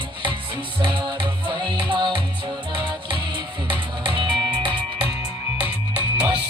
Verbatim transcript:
सिसारो फैलाउँछ राखी film